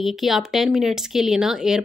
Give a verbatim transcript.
कि आप ten minutes के लिए ना एयर